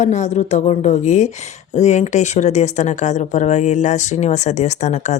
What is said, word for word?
ನಾದರೂ ತಗೊಂಡೋಗಿ ವೆಂಕಟೇಶ್ವರ ದೇವಸ್ಥಾನಕ್ಕಾದರೂ ಪರವಾಗಿಲ್ಲ, ಶ್ರೀನಿವಾಸ ದೇವಸ್ಥಾನಕ್ಕಾದರೂ